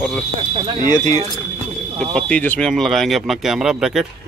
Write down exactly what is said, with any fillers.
और ये थी जो पत्ती जिसमें हम लगाएंगे अपना कैमरा ब्रैकेट।